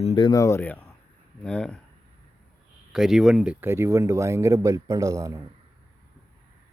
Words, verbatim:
ഉണ്ടെന്നാ പറയാ. കരിവണ്ട് കരിവണ്ട് ഭയങ്കര ബൽപ്പുണ്ട സാധനമാണ്.